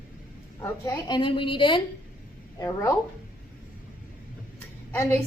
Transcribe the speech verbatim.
Okay, and then we need an arrow. And they